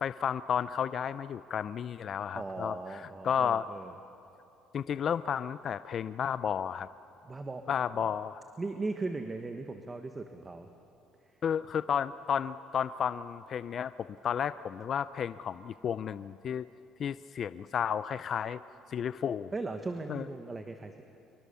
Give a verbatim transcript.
ไปฟังตอนเขาย้ายมาอยู่แกรมมี่แล้วครับก็ก็จริงๆเริ่มฟังตั้งแต่เพลงบ้าบอครับบ้าบอบ้าบอนี่นี่คือหนึ่งในเพลงที่ผมชอบที่สุดของเขาคือคือตอนตอนตอนฟังเพลงนี้ผมตอนแรกผมนึกว่าเพลงของอีกวงหนึ่งที่ที่เสียงซาวคล้ายๆซีรีฟูเฮ้ยเหรอช่วงนั้นมีวงอะไรคล้ายๆ